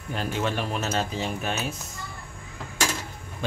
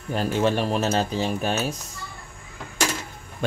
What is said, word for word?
Yan, iwan lang muna natin yan guys.